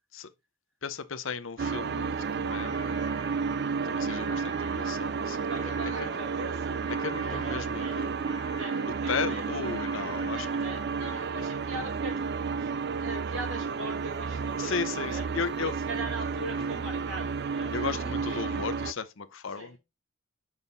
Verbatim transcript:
Pensa, pensa aí num filme de comédia. Também seja bastante engraçado. Assim, é que é mesmo o terno. Não, acho que não. Achei piada porque é tipo piadas gordas. Sim, sim, sim. Eu, eu, se calhar na altura ficou marcado. Eu gosto muito do humor do Seth MacFarlane.